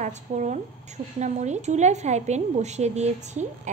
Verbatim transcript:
পাঁচফোড়ন, শুকনা মরিচ। চুলায় ফ্রাই প্যান বসিয়ে দিয়েছি।